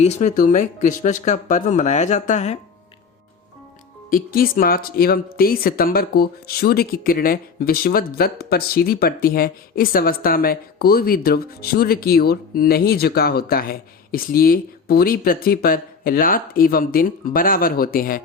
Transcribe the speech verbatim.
देश में तो में क्रिसमस का पर्व मनाया जाता है। इक्कीस मार्च एवं तेईस सितंबर को सूर्य की किरणें विषुवत वृत्त पर सीधी पड़ती हैं। इस अवस्था में कोई भी ध्रुव सूर्य की ओर नहीं झुका होता है, इसलिए पूरी पृथ्वी पर रात एवं दिन बराबर होते हैं।